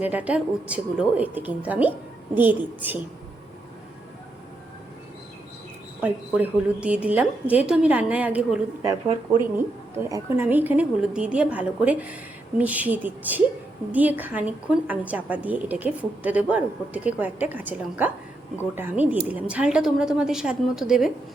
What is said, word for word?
ডাঁটার উচ্ছেগুলো এতে কিন্তু আমি দিয়ে দিচ্ছি। অল্প করে হলুদ দিয়ে দিলাম, যেহেতু আমি রান্নায় আগে হলুদ ব্যবহার করিনি, তো এখন আমি এখানে হলুদ দিয়ে দিয়ে ভালো করে মিশিয়ে দিচ্ছি। দিয়ে খানিকক্ষণ আমি চাপা দিয়ে এটাকে ফুটতে দেবো। আর উপর থেকে কয়েকটা কাঁচা লঙ্কা গোটা আমি দিয়ে দিলাম। ঝালটা তোমরা তোমাদের স্বাদ মতো দেবে।